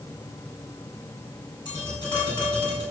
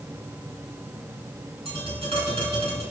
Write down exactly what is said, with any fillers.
(no speech)